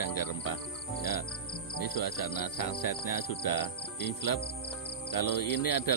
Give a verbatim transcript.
Sanggar Rempah. Ya, ini suasana sunsetnya sudah inglap. Kalau ini adalah